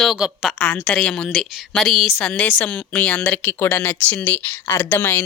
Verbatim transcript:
ఎంతో గొప్ప ఆంతర్యం ఉంది. మరి ఈ సందేశం మీ అందరికీ కూడా నచ్చింది, అర్థమైంది.